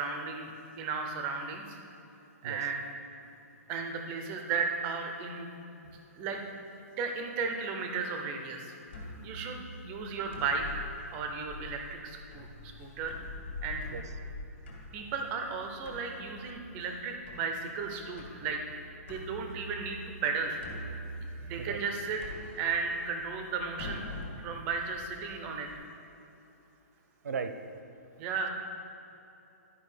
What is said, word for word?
surroundings in our surroundings, Yes. and and the places that are in like te- in ten kilometers of radius, you should use your bike or your electric sco- scooter. And Yes. people are also like using electric bicycles too, like they don't even need to pedal. They can Right. just sit and control the motion from by just sitting on it. Right. Yeah.